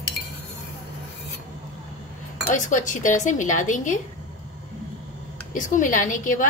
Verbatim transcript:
और इसको अच्छी तरह से मिला देंगे। इसको मिलाने के बाद